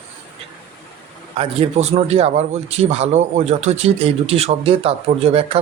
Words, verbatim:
আজকের প্রশ্নটি আবার বলছি, ভালো ও যথোচিত এই দুটি শব্দের তাৎপর্য ব্যাখ্যা